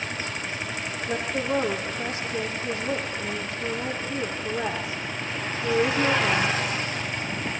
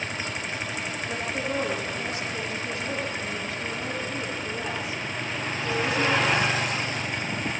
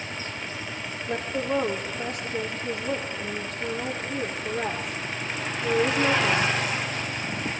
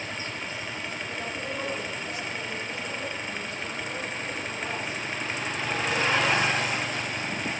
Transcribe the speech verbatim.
But the road first came to look and cannot be correct. There is no